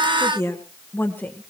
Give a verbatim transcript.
forgive one thing.